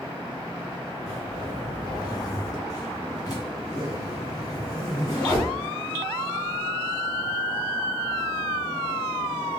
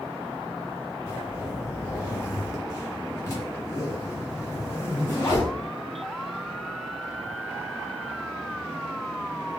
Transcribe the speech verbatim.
(no speech)